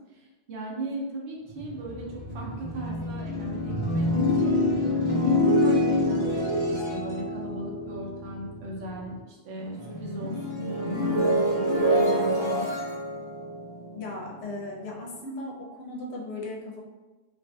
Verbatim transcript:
Yani, tabii ki, böyle, çok farklı tarzda evlenme teklif işte, böyle, kalabalık bir ortam, özel, işte, sürpriz olsun Ya, eee, ya, aslında o konuda da, böyle, kafa